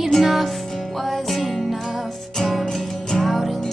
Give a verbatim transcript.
Enough was enough.